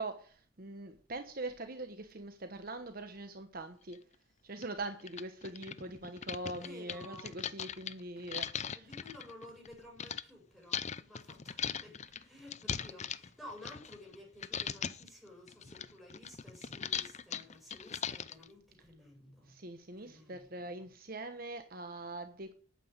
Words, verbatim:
Mh, penso di aver capito di che film stai parlando, però ce ne sono tanti. Ce ne sono tanti di questo tipo, di manicomi Sì, e no, cose così, quindi... di quello non lo rivedrò mai più, però mi ha fatto oddio. No, un altro che mi è piaciuto tantissimo, non so se tu l'hai visto, è Sinister. Sinister è veramente tremendo, Sì, Sinister tremendo. eh, insieme a The